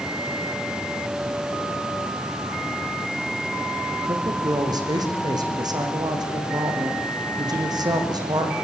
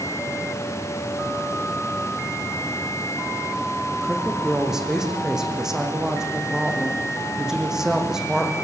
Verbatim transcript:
Cricket grows face to face with a psychological problem, which in itself is heartbreaking.